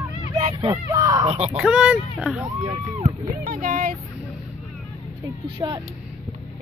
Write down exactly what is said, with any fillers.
Come on. Come on, guys. Take the shot.